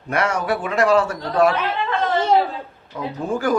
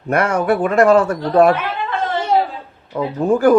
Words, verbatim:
না ওকে গোটাটাই ভালো হতো, গোটা আর ও বুনুকে